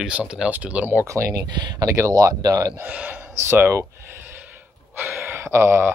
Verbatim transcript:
do something else, do a little more cleaning, and I get a lot done. So uh,